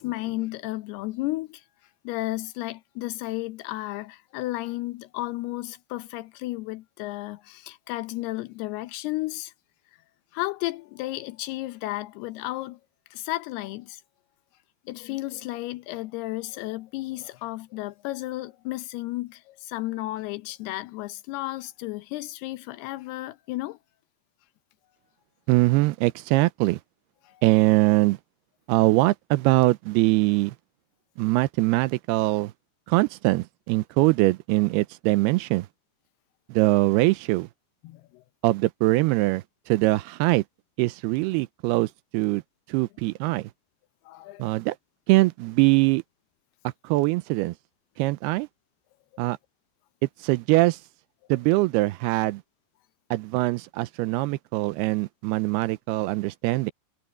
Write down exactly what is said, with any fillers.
mind uh, blogging. The, sli- the sites are aligned almost perfectly with the cardinal directions. How did they achieve that without satellites? It feels like uh, there is a piece of the puzzle missing, some knowledge that was lost to history forever, you know? Mm-hmm, exactly. And uh, what about the mathematical constants encoded in its dimension? The ratio of the perimeter to the height is really close to two pi. Uh, that can't be a coincidence, can't I? Uh, it suggests the builder had advanced astronomical and mathematical understanding.